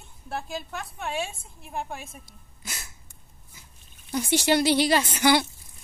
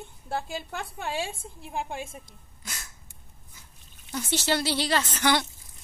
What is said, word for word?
Daquele passa para esse e vai para esse aqui. É um sistema de irrigação.